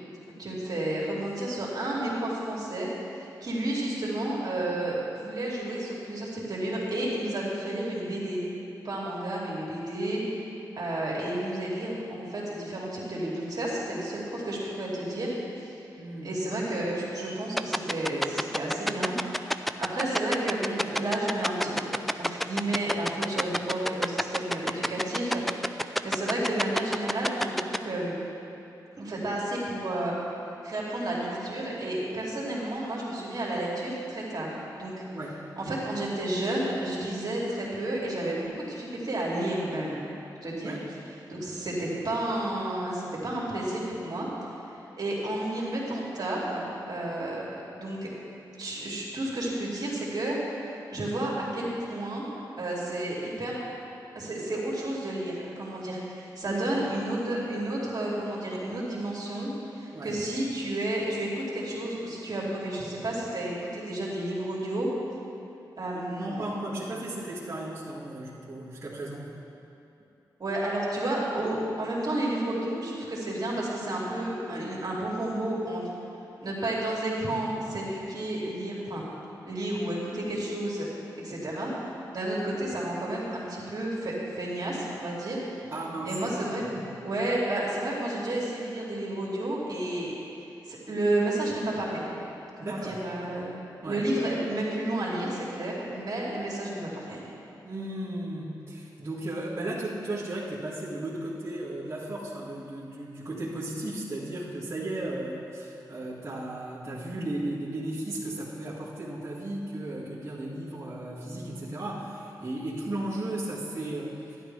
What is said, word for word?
Tu me fais rebondir sur un des profs français qui, lui, justement, euh, voulait jouer sur plusieurs types de livres et il nous avait fait lire une B D. Pas un manga, mais une B D. Euh, et il nous faisait lire, en fait, différents types de livres. Donc ça, c'était le seul prof que je pourrais te dire. Et c'est vrai que je, je pense que c'était c'était assez bien. Après, c'est vrai que bon, là, je mets un petit, entre guillemets, la faute sur les profs et le système éducatif. Mais c'est vrai que de manière générale, je trouve qu'on ne fait pas assez pour euh, réapprendre la lecture. Et personnellement, moi, je me suis mis à la lecture très tard. Donc, Ouais. en fait, quand j'étais jeune, je lisais très peu et j'avais beaucoup de difficultés à lire même, pour te dire. Ouais. Donc, c'était pas un, c'était pas un plaisir pour moi. Et en m'y remettant tard, euh, donc je- je- tout ce que je peux dire, c'est que je vois à quel point euh, c'est hyper, c'est c'est autre chose de lire. Comment dire? Ça donne une autre, une autre, euh, comment dire, une autre dimension que Ouais. si tu es, tu écoutes quelque chose ou si tu as brûlé. Je sais pas si tu as écouté déjà des livres audio. Non, pas Euh, encore. J'ai pas fait cette expérience, non, euh, je- pour- jusqu'à présent. Ouais, alors tu vois, au- en même temps, les livres audio, je trouve que c'est bien parce que c'est un peu un, une- un bon combo entre ne pas être dans les écrans, s'éduquer, lire, enfin, lire ou écouter quelque chose, et cetera. D'un autre côté, ça rend quand même un petit peu fe- feignasse, on va dire. Ah Et moi, mince. c'est vrai que, ouais, bah, c'est vrai que moi, j'ai déjà essayé de lire des livres audio et c'est- le message n'est pas pareil. Comment dire, D'accord. euh, le Ouais. livre met plus long à lire, c'est clair, mais le message n'est pas pareil. Hmm. Donc euh, bah là, toi, toi, je dirais que tu es passé de l'autre côté euh, de la force, enfin, de- de- du, du côté positif, c'est-à-dire que ça y est, euh, euh, tu as vu les, les- les bénéfices que ça pouvait apporter dans ta vie, que, que de lire des livres euh, physiques, et cetera. Et, et tout l'enjeu, ça c'est